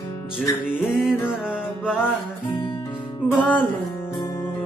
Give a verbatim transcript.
জড়িয়ে ধরা বাকি ভালো